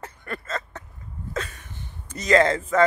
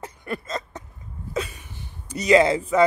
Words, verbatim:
Yes. I